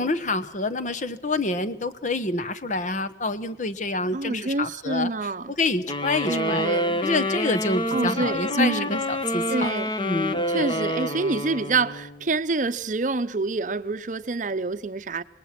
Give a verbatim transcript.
正场合，那么甚至多年都可以拿出来啊，到应对这样正哦，式真是场合，呢。都可以穿一穿，这这个就比较好，就是也算是个嗯，小技巧，对，嗯。确实。哎，所以你是比较偏这个实用主义，而不是说现在流行啥